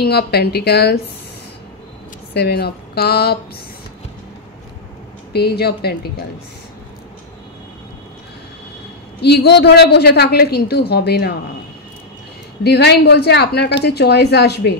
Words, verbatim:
King of Pentacles, Seven of Cups, Page of Pentacles. Ego ধরে বসে থাকলে কিন্তু হবে না। ডিভাইন বলছে আপনার কাছে চয়েস আসবে,